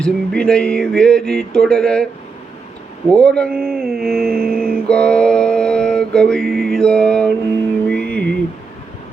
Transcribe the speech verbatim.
சிம்பினை வேதி தொடர ஓடங்கா கவைதானும்